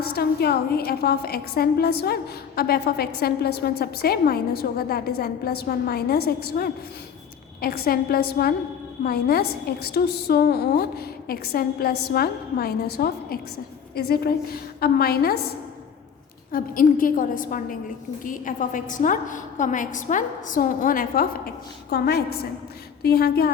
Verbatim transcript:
Last term क्या होगी, F of x N plus one. अब F of x N plus one सबसे minus होगा, that is an plus one minus x one, x N plus one minus x to, so on x N plus one minus of x N. Is it right? अब minus अब इनके correspondingly, क्योंकि F of x not comma x one so on F of x comma x N, तो यहाँ क्या